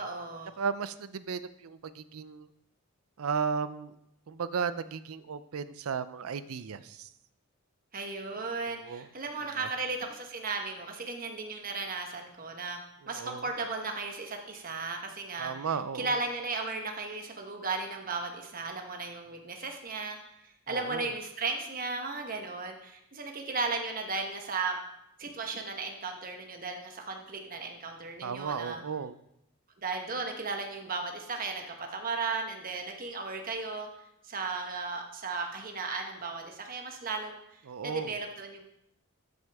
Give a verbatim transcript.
Oo. Tsaka mas na-develop yung pagiging, um, kumbaga nagiging open sa mga ideas. Ayun. Oo, Alam mo 'di ba? nakaka-relate ako sa sinabi mo kasi ganyan din yung naranasan ko na mas Oo, comfortable na kayo sa isa't isa kasi nga tama, kilala oo. niyo na, eh, aware na kayo sa pag-uugali ng bawat isa. Alam mo na yung weaknesses niya, alam mo na yung Oo, strengths niya, mga gano'n. Kasi nakikilala niyo na dahil nga sa sitwasyon na na-encounter ninyo, dahil nga sa conflict na na-encounter ninyo tama, na oo. dahil do'n nakilala niyo yung bawat isa kaya nagkapatawaran and then naging aware kayo sa sa kahinaan ng bawat isa kaya mas lalo Oo, na-develop do'n yung